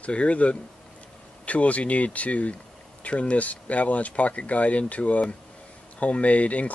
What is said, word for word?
So here are the tools you need to turn this Avalanche Pocket Guide into a homemade incline